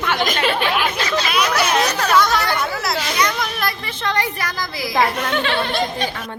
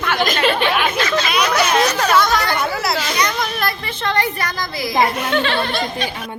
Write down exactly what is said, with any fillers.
ভালো লাগবে ভালো লাগবে সবাই জানাবে। তারপর আমি তোমাদের সাথে আমাদের